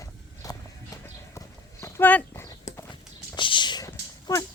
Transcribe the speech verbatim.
Come on. Shh. Come on.